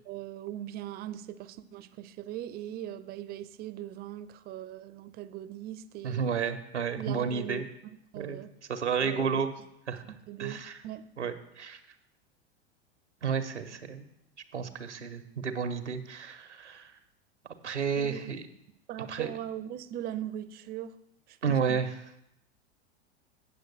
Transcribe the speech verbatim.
euh, ou bien un de ses personnages préférés, et euh, bah, il va essayer de vaincre euh, l'antagoniste et Ouais, ouais, bonne l'armer de idée. vaincre Ouais, euh, ça sera euh, rigolo. son pseudo. Ouais. Ouais, ouais, c'est, c'est, je pense que c'est des bonnes idées. Et Après, par rapport après, au reste de la nourriture, je pense que ouais,